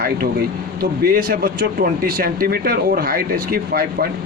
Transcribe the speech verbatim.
Height हो गई। तो बेस है बच्चों बीस सेंटीमीटर और हाइट इसकी पाँच पॉइंट